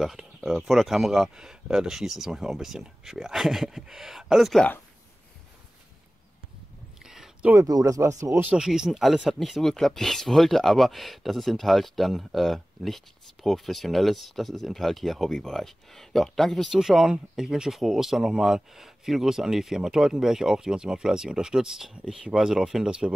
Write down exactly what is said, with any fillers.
gesagt, äh, vor der Kamera, äh, das Schießen ist manchmal auch ein bisschen schwer. Alles klar. So, W P O, das war's zum Osterschießen. Alles hat nicht so geklappt, wie ich es wollte, aber das ist eben halt dann äh, nichts Professionelles. Das ist eben halt hier Hobbybereich. Ja, danke fürs Zuschauen. Ich wünsche frohe Ostern nochmal. Viele Grüße an die Firma Teutenberg auch, die uns immer fleißig unterstützt. Ich weise darauf hin, dass wir